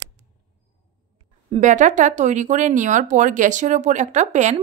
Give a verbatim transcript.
ব্যাটারটা তৈরি করে নেওয়ার পর গ্যাসের ওপর একটা প্যান